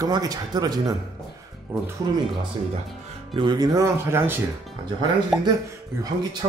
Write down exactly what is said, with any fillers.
깔끔하게 잘 떨어지는 그런 투룸인 것 같습니다. 그리고 여기는 화장실, 이제 화장실인데 여기 환기창